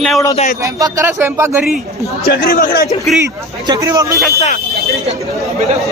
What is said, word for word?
नाही उडवत आहे. स्वयंपाक करा, स्वयंपाक घरी. चक्री पकडा, चक्री चक्री पकडू शकता.